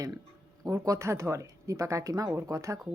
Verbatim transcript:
ওর কথা ধরে, দীপা কাকিমা ওর কথা খুব